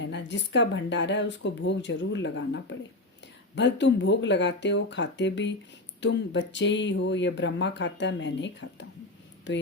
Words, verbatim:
है ना, जिसका भंडारा है उसको भोग जरूर लगाना पड़े। भल तुम भोग लगाते हो, खाते भी तुम बच्चे ही हो, ये ब्रह्मा खाता है, मैं नहीं खाता हूँ।